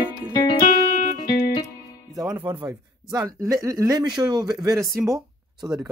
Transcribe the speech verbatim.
It's a one four five. So let, let me show you very simple so that you can